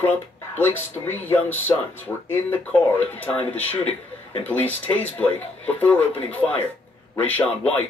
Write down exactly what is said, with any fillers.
Crump, Blake's three young sons were in the car at the time of the shooting, and police tased Blake before opening fire. Rayshawn White